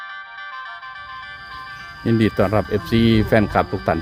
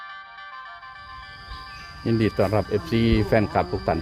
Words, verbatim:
ยินดีต้อนรับ เอฟ ซี แฟนคลับทุกท่าน